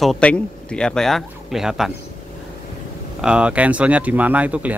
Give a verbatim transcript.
voting di R T A kelihatan. Uh, cancelnya di mana itu kelihatan.